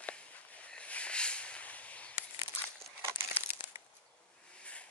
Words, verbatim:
(no speech)